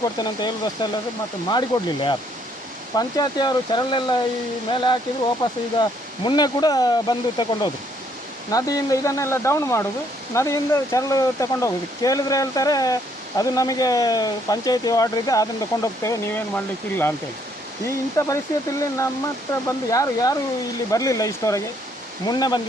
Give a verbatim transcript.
ಕೊಡ್ತೇನೆ ಅಂತ ಹೇಳೋದಷ್ಟೇ ಅಲ್ಲದೆ ಮತ್ತು ಮಾಡಿಕೊಡಲಿಲ್ಲ ಯಾರು. ಪಂಚಾಯತಿಯವರು ಚರಂಡೆಲ್ಲ ಈ ಮೇಲೆ ಹಾಕಿದ್ರು, ವಾಪಸ್ ಈಗ ಮುನ್ನೆ ಕೂಡ ಬಂದು ತಗೊಂಡೋದ್ರು. ನದಿಯಿಂದ ಇದನ್ನೆಲ್ಲ ಡೌನ್ ಮಾಡೋದು, ನದಿಯಿಂದ ಚರಂಡು ತಗೊಂಡೋಗೋದು. ಕೇಳಿದ್ರೆ ಹೇಳ್ತಾರೆ ಅದು ನಮಗೆ ಪಂಚಾಯತಿ ಆರ್ಡ್ರ್ ಇದೆ, ಅದನ್ನು ಕೊಂಡೋಗ್ತೇವೆ, ನೀವೇನು ಮಾಡಲಿಕ್ಕಿಲ್ಲ ಅಂತೇಳಿ. ಈ ಇಂಥ ಪರಿಸ್ಥಿತಿಯಲ್ಲಿ ನಮ್ಮ ಹತ್ರ ಬಂದು ಯಾರು ಯಾರು ಇಲ್ಲಿ ಬರಲಿಲ್ಲ ಇಷ್ಟವರೆಗೆ. ಮುನ್ನೆ ಬಂದು